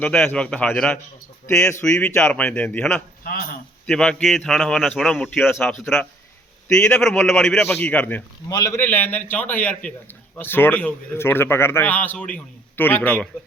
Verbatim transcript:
ਦੁੱਧ ਇਸ ਵਕਤ ਹਾਜ਼ਰਾ ਤੇ ਸੂਈ ਵੀ ਚਾਰ ਪੰਜ ਦਿਨ ਦੀ ਹਨਾ। ਹਾਂ ਹਾਂ ਤੇ ਬਾਕੀ ਥਣ ਹਵਾਨਾ ਸੋਹਣਾ ਮੁੱਠੀ ਵਾਲਾ ਸਾਫ ਸੁਥਰਾ। ਤੇ ਇਹਦਾ ਫਿਰ ਮੁੱਲ ਵਾਲੀ ਵੀਰੇ ਆਪਾਂ ਕੀ ਕਰਦੇ ਆ? ਮੁੱਲ ਵੀਰੇ ਲੈਣ ਦੇਣ ਚੌਂਹਠ ਹਜ਼ਾਰ ਰੁਪਏ ਦਾ ਬਸ ਛੋੜ ਹੋਊਗੀ ਛੋੜ ਸੱਪਾ ਕਰ ਦਾਂਗੇ। ਹਾਂ ਛੋੜ ਹੀ ਹੋਣੀ ਹੈ ਤੋਰੀ ਭਰਾਵਾ।